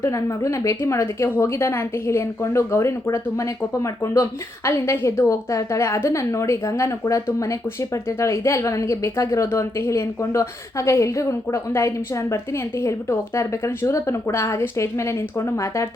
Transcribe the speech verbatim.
ನನ್ನ ಮಗಳನ್ನ ಭೇಟಿ ಮಾಡೋದಕ್ಕೆ ಹೋಗಿದ್ದಾನ ಅಂತ ಹೇಳಿ ಅಂದ್ಕೊಂಡು ಗೌರಿನೂ ಕೂಡ ತುಂಬಾ ಕೋಪ ಮಾಡಿಕೊಂಡು ಅಲ್ಲಿಂದ ಎದ್ದು ಹೋಗ್ತಾ ಇರ್ತಾಳೆ. ಅದನ್ನು ನೋಡಿ ಗಂಗಾನು ಕೂಡ ತುಂಬಾ ಖುಷಿ ಪಡ್ತಿರ್ತಾಳೆ. ಇದೇ ಅಲ್ವಾ ನನಗೆ ಬೇಕಾಗಿರೋದು ಅಂತ ಹೇಳಿ ಅಂದ್ಕೊಂಡು ಆಗ ಎಲ್ರಿಗೂ ಕೂಡ ಒಂದು ಐದು ನಿಮಿಷ ನಾನು ಬರ್ತೀನಿ ಅಂತ ಹೇಳ್ಬಿಟ್ಟು ಹೋಗ್ತಾ ಇರ್ಬೇಕಾದ್ರೆ ಶಿವರಪ್ಪನು ಕೂಡ ಹಾಗೆ ಸ್ಟೇಜ್ ಮೇಲೆ ನಿಂತ್ಕೊಂಡು ಮಾತಾಡ್ತಾ